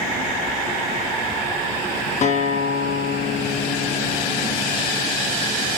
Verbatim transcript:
(no speech)